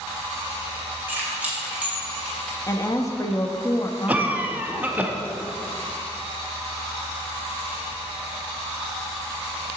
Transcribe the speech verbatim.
And as for your poor honor,